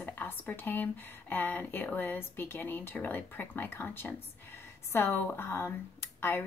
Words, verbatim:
of aspartame, and it was beginning to really prick my conscience. So um, I